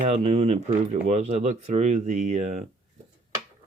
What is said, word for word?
How new and improved it was. I looked through the uh,